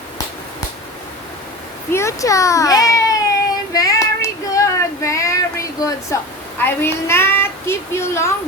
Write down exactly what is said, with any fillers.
Future. Yay! Very good. Very good. So, I will not keep you long.